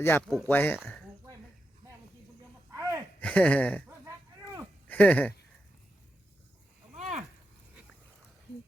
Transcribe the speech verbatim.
อย่าปลูกไว้ฮะ